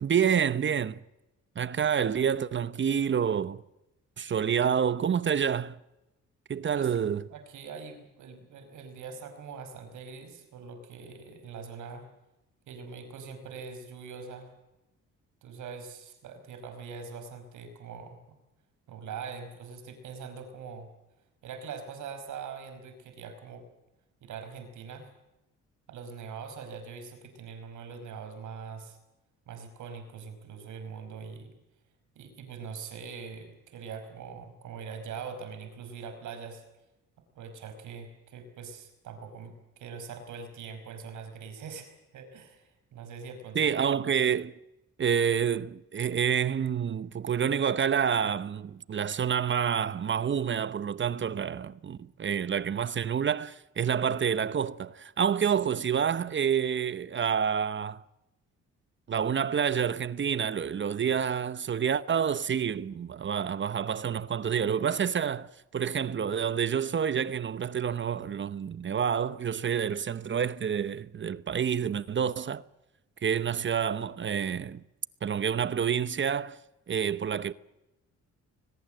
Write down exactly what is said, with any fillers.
Bien, bien. Acá el día tranquilo, soleado. ¿Cómo está allá? ¿Qué Sí, tal? aquí hay, el, el- el día está como bastante gris, por lo que en la zona que yo me dedico siempre es lluviosa. Tú sabes, la tierra fría es bastante como nublada, entonces estoy pensando como, mira que la vez pasada estaba viendo y quería como ir a Argentina, a los nevados. Allá yo he visto que tienen uno de los nevados más, más icónicos incluso del mundo y, y, y pues no sé, quería como, como ir allá o también incluso ir a playas, aprovechar que, que pues tampoco quiero estar todo el tiempo en zonas grises. No sé si de pronto Sí, tú... aunque eh, e- es un poco irónico acá la, la zona más, más húmeda, por lo tanto la, eh, la que más se nubla es la parte de la costa. Aunque ojo, si vas eh, a a una playa argentina, lo- los días soleados, sí, va- vas a pasar unos cuantos días. Lo que pasa es, a- por ejemplo, de donde yo soy, ya que nombraste los, no- los nevados, yo soy del centro oeste de- del país, de Mendoza, que es una ciudad, mo- eh, perdón, que es una provincia eh, por la que